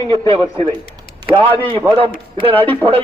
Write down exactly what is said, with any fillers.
தேவர் சிலை ஜாதி மதம் இதன் அடிப்படை